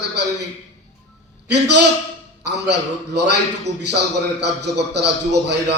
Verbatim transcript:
পারিনি, কিন্তু আমরা লড়াইটুকু বিশালগড়ের কার্যকর্তারা, যুব ভাইরা